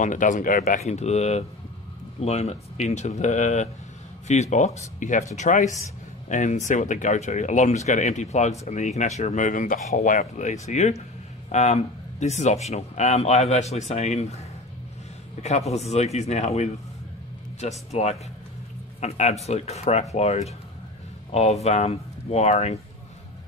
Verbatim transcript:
one that doesn't go back into the loom, into the fuse box, you have to trace and see what they go to. A lot of them just go to empty plugs, and then you can actually remove them the whole way up to the E C U. Um, this is optional. Um, I have actually seen a couple of Suzukis now with just like an absolute crap load of um, wiring